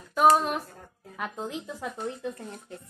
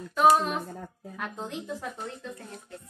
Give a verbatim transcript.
todos, a toditos, a toditos en especial.